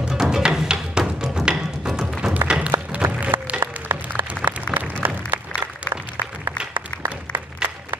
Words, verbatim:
(no speech)